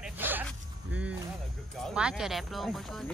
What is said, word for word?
đẹp dữ anh. Ừ. Quá trời đẹp luôn cô chú.